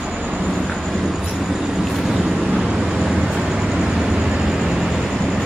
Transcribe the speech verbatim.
(no speech)